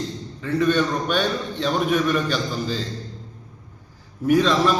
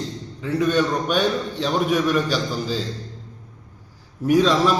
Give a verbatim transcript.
రెండు వేల రూపాయలు ఎవరి జేబులోకి వెళ్తుంది? మీరు అన్న